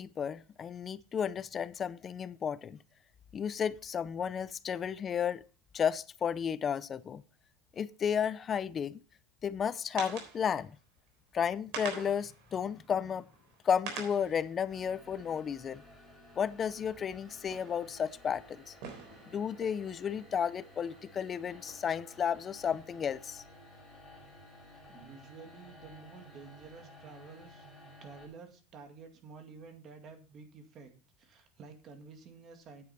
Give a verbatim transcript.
deeper, I need to understand something important. You said someone else traveled here just forty-eight hours ago. If they are hiding, they must have a plan. Time travelers don't come up come to a random year for no reason. What does your training say about such patterns? Do they usually target political events, science labs, or something else? Usually, the most dangerous travelers travelers target small events that have big effects, like convincing a scientist